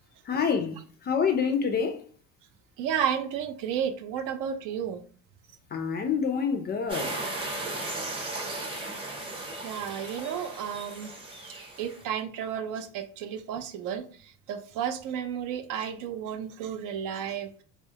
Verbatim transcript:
Hi, how are you doing today? Yeah, I'm doing great. What about you? I'm doing good. Yeah, you know, um, if time travel was actually possible, the first memory I do want to relive